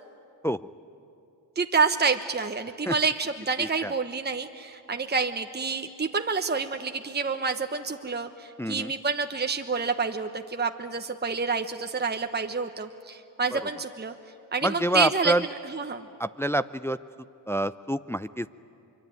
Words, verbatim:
हो, हो. ती त्याच टाइपची आहे आणि ती मला एक शब्दाने किती काही छान. बोलली नाही आणि काही नाही. ती ती पण मला सॉरी म्हटली, की "ठीक आहे बाबा माझं पण चुकलं, हं, की हं. मी पण ना तुझ्याशी बोलायला पाहिजे होतं किंवा आपण जसं पहिले राहायचो तसं राहायला पाहिजे होतं. माझं पण बरोबर. चुकलं." आणि मग मग जेव्हा ते आपण झाल्याच्या हां, हां. आपल्याला आपली जेव्हा चूक अ, चूक माहिती